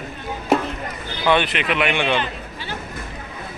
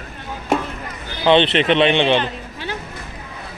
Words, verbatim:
आज शेखर लाइन लगा लो है ना।